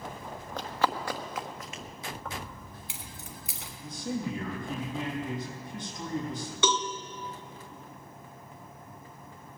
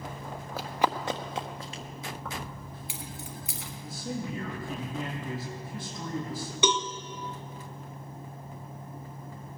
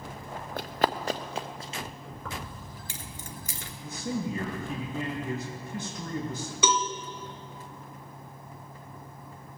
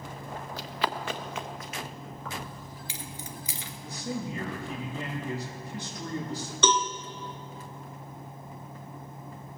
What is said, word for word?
The same year, he began his History of the City.